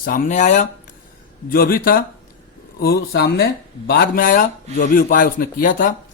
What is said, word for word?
सामने आया, जो भी था वो सामने बाद में आया, जो भी उपाय उसने किया था